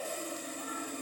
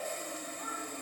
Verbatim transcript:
(no speech)